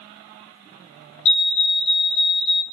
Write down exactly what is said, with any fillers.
(no speech)